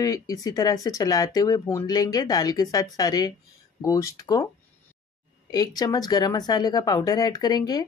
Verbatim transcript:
इसी तरह से चलाते हुए भून लेंगे दाल के साथ सारे गोश्त को। एक चम्मच गरम मसाले का पाउडर ऐड करेंगे,